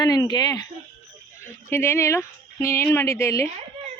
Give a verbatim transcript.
ನಿನಗೆ ಇದೇನು ಹೇಳು, ನೀನೇನು ಮಾಡಿದ್ದೆ ಇಲ್ಲಿ?